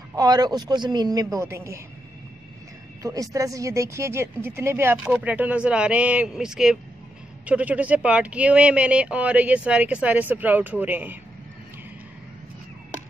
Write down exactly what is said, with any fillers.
और उसको ज़मीन में बो देंगे। तो इस तरह से ये देखिए, जितने भी आपको पोटैटो नज़र आ रहे हैं, इसके छोटे छोटे से पार्ट किए हुए हैं मैंने, और ये सारे के सारे स्प्राउट हो रहे हैं।